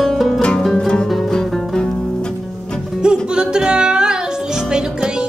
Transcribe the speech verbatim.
por trás do espelho caí.